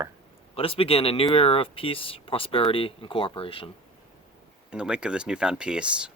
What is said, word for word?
Let us begin a new era of peace, prosperity, and cooperation. In the wake of this newfound peace,